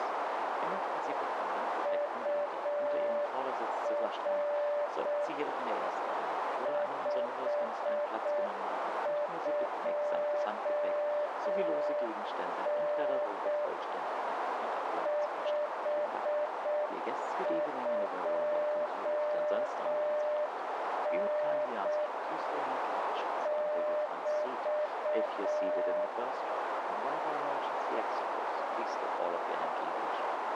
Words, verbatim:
Im Prinzip direkt unten unter ihrem Vordersitz zu verstauen, sollten Sie jedoch in der ersten Reihe oder an unseren Notausgangsreihen Platz genommen haben, achten Sie bitte mitsamt Handgepäck sowie lose Gegenstände und Garderobe vollständig und abgeladen zu verstauen. Vielen Dank. Dear guests, good evening and a very warm welcome to Lufthansa Airlines. We would kindly ask you to stay in positions under your front seat if you're seated in the first row. And while the emergency exit doors, please stop all of your hand luggage